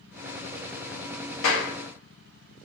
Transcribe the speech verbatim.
(no speech)